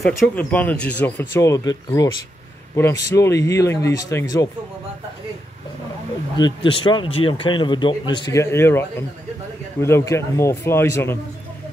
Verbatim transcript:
If I took the bandages off, it's all a bit gross, but I'm slowly healing these things up. The, the strategy I'm kind of adopting is to get air at them without getting more flies on them.